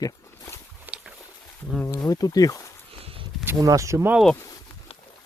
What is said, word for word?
квітки. І тут їх у нас чимало.